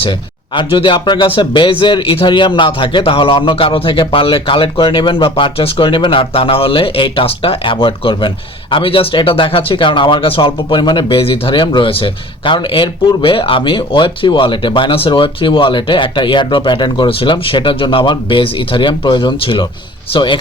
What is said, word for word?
আর যদি আপনার কাছে বেজের ইথারিয়াম না থাকে তাহলে অন্য কারো থেকে পারলে কালেক্ট করে নেবেন বা পারচেস করে নেবেন, আর তা না হলে এই টাস্কটা অ্যাভয়েড করবেন। আমি জাস্ট এটা দেখাচ্ছি কারণ আমার কাছে অল্প পরিমাণে বেজ ইথারিয়াম রয়েছে, কারণ এর পূর্বে আমি ওয়েব থ্রি ওয়ালেটে বাইন্যান্সের ওয়েব থ্রি ওয়ালেটে একটা এয়ারড্রপ অ্যাটেন্ড করেছিলাম, সেটার জন্য আমার বেজ ইথারিয়াম প্রয়োজন ছিল। সো